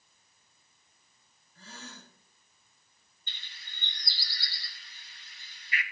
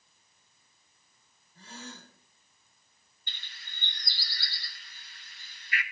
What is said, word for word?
(no speech)